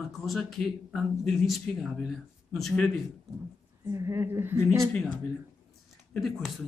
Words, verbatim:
Una cosa che ha dell'inspiegabile, non ci credi? Dell'inspiegabile. Ed è questo